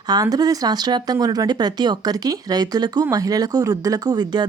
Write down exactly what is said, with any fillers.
ఆంధ్రప్రదేశ్ రాష్ట్ర వ్యాప్తంగా ఉన్నటువంటి ప్రతి ఒక్కరికి, రైతులకు, మహిళలకు, వృద్ధులకు, విద్యార్థులకు